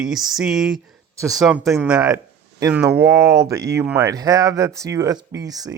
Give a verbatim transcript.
B C to something that in the wall that you might have that's U S B C.